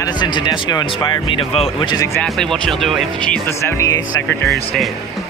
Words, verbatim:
Madison Tedesco inspired me to vote, which is exactly what she'll do if she's the seventy-eighth Secretary of State.